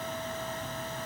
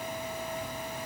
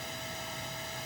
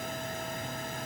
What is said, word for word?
(no speech)